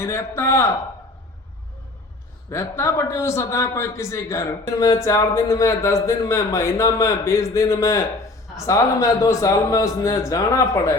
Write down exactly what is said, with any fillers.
रहता रहता बटे सदा कोई किसी घर में, चार दिन में, दस दिन में, महीना में, बीस दिन में, साल में, दो साल में उसने जाना पड़े।